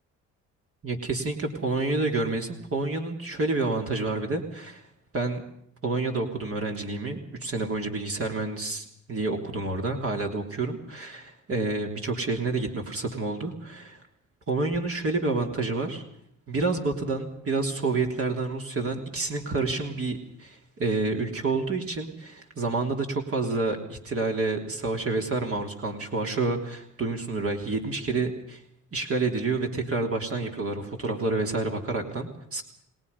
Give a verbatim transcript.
Ya kesinlikle Polonya'yı da görmelisin. Polonya'nın şöyle bir avantajı var bir de. Ben Polonya'da okudum öğrenciliğimi. Üç sene boyunca bilgisayar mühendisliği okudum orada. Hala da okuyorum. Ee, birçok şehrine de gitme fırsatım oldu. Polonya'nın şöyle bir avantajı var. Biraz Batı'dan, biraz Sovyetlerden, Rusya'dan ikisinin karışım bir e, ülke olduğu için zamanında da çok fazla ihtilale, savaşa vesaire maruz kalmış. Varşova duymuşsundur belki yetmiş kere işgal ediliyor ve tekrar baştan yapıyorlar o fotoğraflara vesaire bakaraktan.